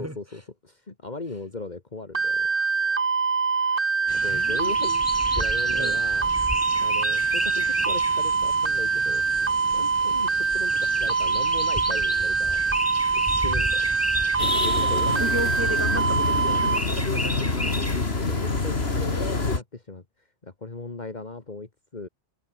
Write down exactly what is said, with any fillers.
そうそうそうそう。あまりにもゼロで困るんだよね。あと、全員入ってない問題は、あの、生活どこまで聞かれるかわかんないけど、なんか卒論とか聞かれたら何もない概念になるから、進むんだよね。副業系で頑張ったことってなってしまう。だからこれ問題だなと思いつつ、